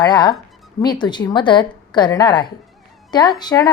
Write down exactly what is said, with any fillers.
बाळा, मी तुझी मदत करणार आहे. त्या क्षणात